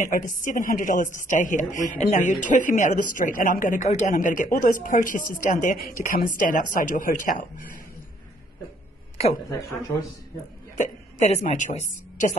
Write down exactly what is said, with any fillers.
over seven hundred dollars to stay here, and now you're turfing me out of the street, and I'm going to go down, I'm going to get all those protesters down there to come and stand outside your hotel. Cool. That's your choice. Yeah. That, that is my choice. Just like